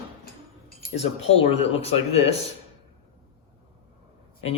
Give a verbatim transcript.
is a puller that looks like this.